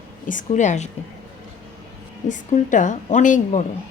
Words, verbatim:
স্কুলে আসবে। স্কুলটা অনেক বড়।